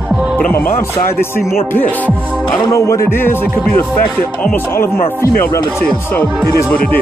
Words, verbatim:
But on my mom's side, they seem more pissed. I don't know what it is. It could be the fact that almost all of them are female relatives. So it is what it is.